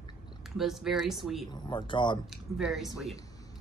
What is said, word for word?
But it's very sweet. Oh my God. Very sweet.